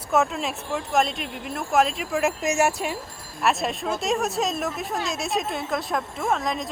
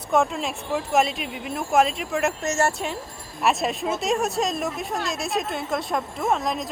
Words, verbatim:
Cotton export কোয়ালিটির বিভিন্ন কোয়ালিটির প্রোডাক্ট পেয়ে যাচ্ছেন। আচ্ছা, শুরুতেই হচ্ছে লোকেশন দিয়ে দিয়েছে টুইঙ্কল শপ টু। অনলাইনে